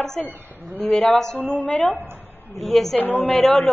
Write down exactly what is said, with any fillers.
liberaba su número y ese número lo